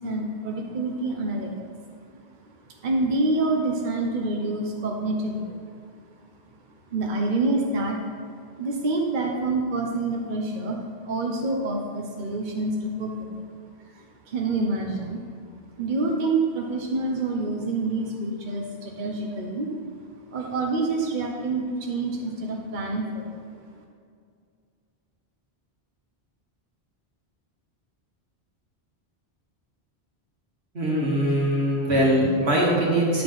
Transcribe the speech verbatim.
and productivity analytics. And they are designed to reduce cognitive load. The irony is that the same platform causing the pressure also offers solutions to cope with it. Can you imagine? Do you think professionals are using these features strategically, or are we just reacting to change instead of planning for it? Mm, well, my opinion